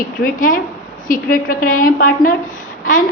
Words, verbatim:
secret है, secret रख रहे हैं पार्टनर, एंड